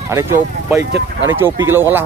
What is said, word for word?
Ada coba budget, ada coba kilo kalah.